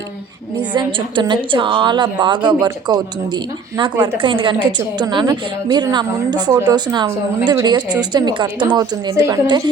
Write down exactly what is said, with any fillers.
నిజం చెప్తున్నా చాలా బాగా వర్క్ అవుతుంది. నాకు వర్క్ అయింది కనుక చెప్తున్నాను. మీరు నా ముందు ఫొటోస్ నా ముందు వీడియోస్ చూస్తే మీకు అర్థమవుతుంది. ఎందుకంటే